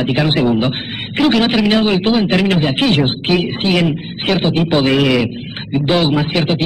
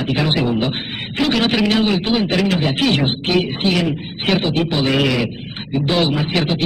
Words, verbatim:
Vaticano segundo, creo que no ha terminado del todo en términos de aquellos que siguen cierto tipo de dogmas, cierto tipo